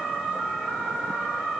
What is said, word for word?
(no speech)